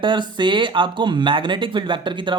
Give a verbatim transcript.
vector से आपको magnetic field vector की तरफ